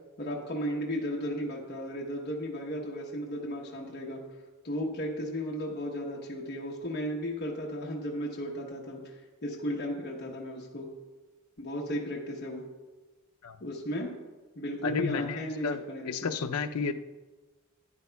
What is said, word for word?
और आपका माइंड भी इधर उधर नहीं भागता, अगर इधर उधर नहीं भागेगा तो वैसे मतलब दिमाग शांत रहेगा। तो वो प्रैक्टिस भी मतलब बहुत ज़्यादा अच्छी होती है, उसको मैं भी करता था जब मैं छोटा था तब, स्कूल टाइम पे करता था मैं उसको। बहुत सही प्रैक्टिस है वो, हाँ। उसमें बिल्कुल अरे भी मैंने आंखें नहीं इसका झपकने इसका देती। सुना है कि ये